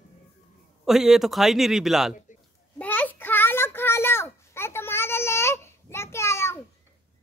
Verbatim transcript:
ओए ये तो खा ही नहीं रही बिलाल। भैंस खा लो खा लो, मैं तुम्हारे लिए लेके आया हूँ।